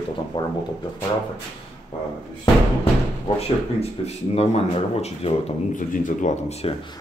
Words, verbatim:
Там поработал перфоратор. Вообще, в принципе, нормальные рабочие делают там, ну, за день, за два, там все